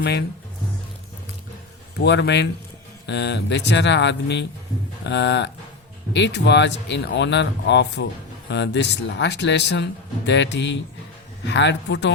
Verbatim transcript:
Man, poor man, बेचारा आदमी. It was in honor of uh, this last lesson that he had put on